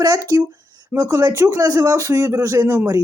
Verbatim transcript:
предків Миколайчук називав свою дружину Марію.